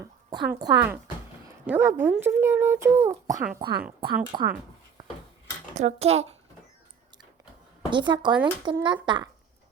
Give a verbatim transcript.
쾅쾅. 누가 문 좀 열어줘. 쾅쾅 쾅쾅. 그렇게 이 사건은 끝났다.